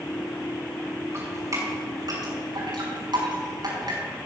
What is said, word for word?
(no speech)